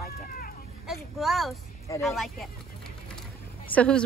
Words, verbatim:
I like it. It's gross. It I like it. So who's